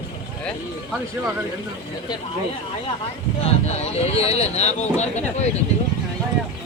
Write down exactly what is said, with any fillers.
મારી સેવા કરી અંદર આયા આયા એટલે એટલે ના બહુ વાત કોઈ નથી